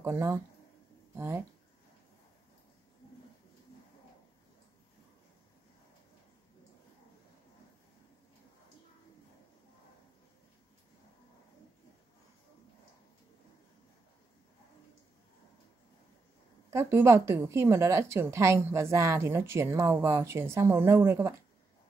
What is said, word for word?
còn non. Đấy. Các túi bào tử khi mà nó đã trưởng thành và già thì nó chuyển màu vào, chuyển sang màu nâu đây các bạn.